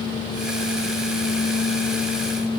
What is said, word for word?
(no speech)